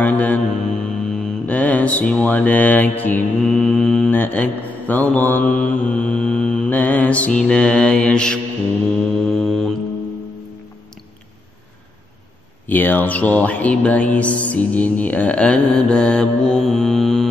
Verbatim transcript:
على الناس ولكن أكثر الناس لا يشكرون يا صاحبي السجن أأرباب